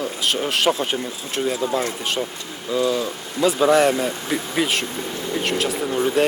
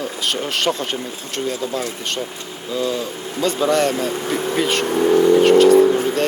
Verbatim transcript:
Що, що хочемо, хочу я додати, що е, ми збираємо більшу, більшу частину людей.